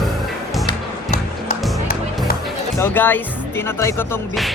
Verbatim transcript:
So guys, tinatry ko tong beef